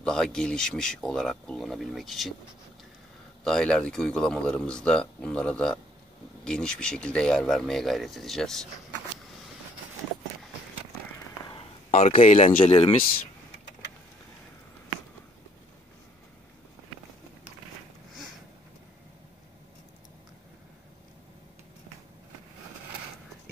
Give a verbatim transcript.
daha gelişmiş olarak kullanabilmek için. Daha ilerideki uygulamalarımızda bunlara da geniş bir şekilde yer vermeye gayret edeceğiz. Arka eğlencelerimiz